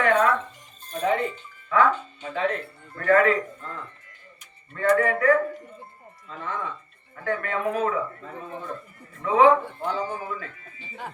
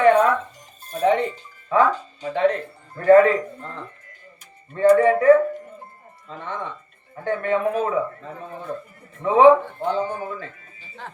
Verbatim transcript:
మా డాడీ మా డాడీ మీ డాడీ మీ డాడీ అంటే మా నాన్న అంటే మీ అమ్మ మొగుడు మా అమ్మ మొగుడు నువ్వు వాళ్ళ అమ్మ మొగుడిని